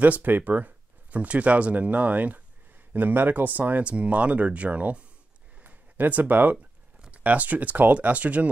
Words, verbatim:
this paper from two thousand nine in the Medical Science Monitor Journal, and it's about estro- it's called estrogen